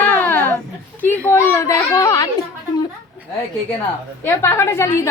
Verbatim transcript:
কি করলো দেখো, কে কে না এ পাখাটা চালিয়ে